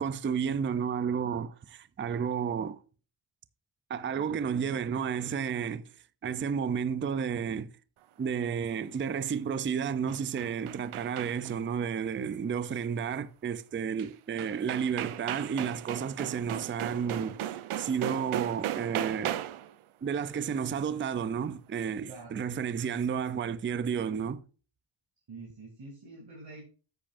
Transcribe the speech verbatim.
construyendo, ¿no? Algo, algo, a- algo que nos lleve, ¿no? A ese, a ese momento de, de, de reciprocidad, ¿no? Si se tratara de eso, ¿no? De, de, de ofrendar este, el- eh, la libertad y las cosas que se nos han sido, eh, de las que se nos ha dotado, ¿no? Eh, Claro. referenciando a cualquier Dios, ¿no? Sí, sí, sí, sí, es verdad.